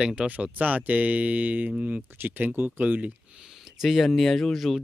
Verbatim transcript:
tên cho số cha chơi chỉ khen của cười đi, bây giờ nia ru ru